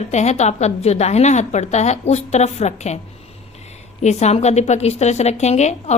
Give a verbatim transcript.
करते हैं तो आपका जो दाहिना हाथ पड़ता है उस तरफ रखें। ये शाम का दीपक इस तरह से रखेंगे और